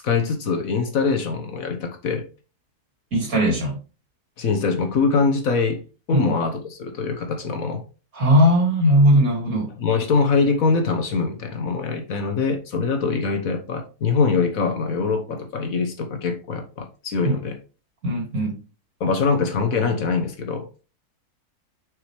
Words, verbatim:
使いつつインスタレーションをやりたくて、インスタレーション。インスタレーション、空間自体をもうアートとするという形のもの。はあ、なるほど、なるほど。もう人も入り込んで楽しむみたいなものをやりたいので、それだと意外とやっぱ日本よりかはまあヨーロッパとかイギリスとか結構やっぱ強いので、うんうん、場所なんか関係ないんじゃないんですけど、